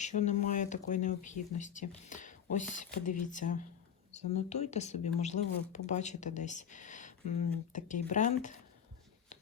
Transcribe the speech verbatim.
що немає такої необхідності. Ось, подивіться, занотуйте собі, можливо, побачите десь м, такий бренд.